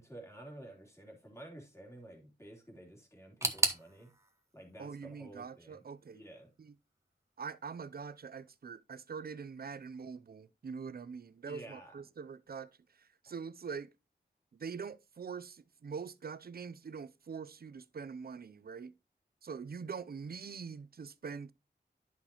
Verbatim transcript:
So I don't really understand it. From my understanding, like basically they just scam people's money. Like that's. Oh, you the mean whole gacha? Thing. Okay. Yeah. He, I I'm a gacha expert. I started in Madden Mobile. You know what I mean? That was yeah. my first ever gacha. So it's like they don't force most gacha games. They don't force you to spend money, right? So you don't need to spend